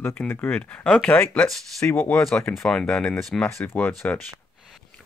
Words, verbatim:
look in the grid. Okay, let's see what words I can find then in this massive word search.